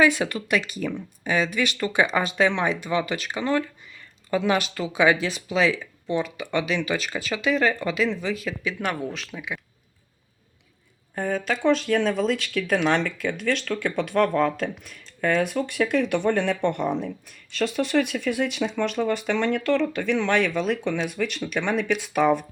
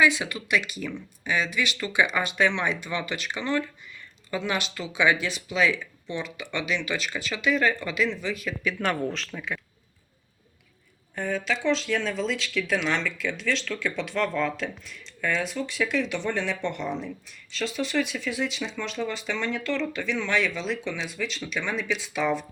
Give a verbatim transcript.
Тут такі. Дві штуки ейч ді ем ай два точка нуль, одна штука DisplayPort один точка чотири, один вихід під навушники. Також є невеличкі динаміки, дві штуки по два вати, звук з яких доволі непоганий. Що стосується фізичних можливостей монітору, то він має велику, незвичну для мене підставку.